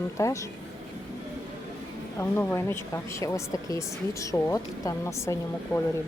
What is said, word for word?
Теж в новиночках ще ось такий світшот, там на синьому кольорі